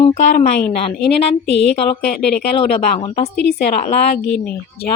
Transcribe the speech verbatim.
bongkar mainan. Ini nanti kalau kayak Dedek Kayla udah bangun pasti diserak lagi nih.